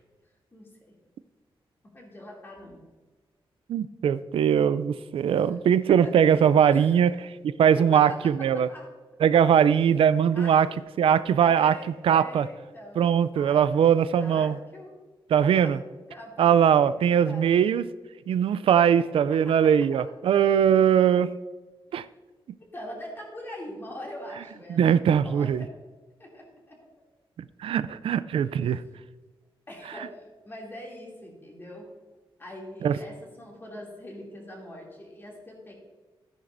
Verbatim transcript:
Não sei. De latarão. Meu Deus do céu. Por que que você não pega essa varinha e faz um áquio nela? Pega a varinha e dá- manda um áquio, que você áquio vai, áquio capa. Ah, então. Pronto, ela voa na sua Ah, mão. que eu... Tá vendo? Tá Ah bom. lá, ó, tem os Tá. meios e não faz, tá vendo? Olha aí, ó. Ah, Então, ela deve estar por aí. Uma hora eu acho ela. deve estar por aí. Meu Deus. Mas é isso, entendeu? Aí essas são, foram as relíquias da morte. E as que eu tenho.